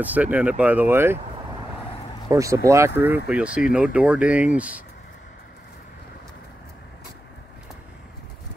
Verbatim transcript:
Sitting in it, by the way. Of course, the black roof, but you'll see no door dings.